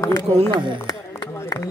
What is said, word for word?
ये कौन है?